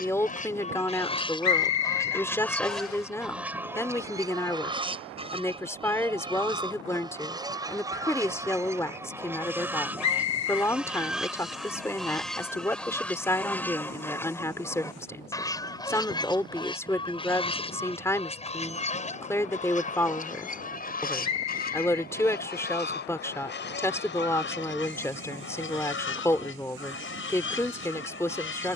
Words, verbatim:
The old queen had gone out into the world. It was just as it is now. Then we can begin our work. And they perspired as well as they had learned to, and the prettiest yellow wax came out of their bodies. For a long time they talked this way and that as to what they should decide on doing in their unhappy circumstances. Some of the old bees, who had been grubs at the same time as the queen, declared that they would follow her. I loaded two extra shells with buckshot, tested the locks on my Winchester and single-action Colt revolver, gave Coonskin explicit instructions